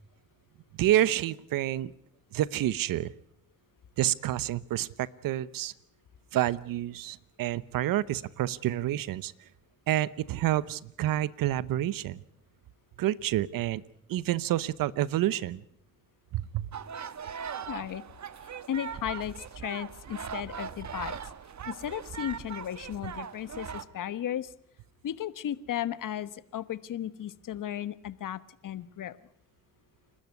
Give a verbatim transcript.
They're shaping the future, discussing perspectives, values, and priorities across generations, and it helps guide collaboration, culture, and even societal evolution. Right. And it highlights trends instead of divides. Instead of seeing generational differences as barriers, we can treat them as opportunities to learn, adapt, and grow.